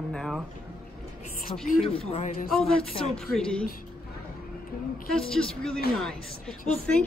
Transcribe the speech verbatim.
now. So beautiful. Cute, right? Oh, that's so pretty. That's just really nice. Well, thank